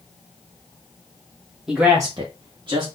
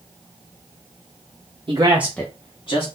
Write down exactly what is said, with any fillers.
He grasped it, just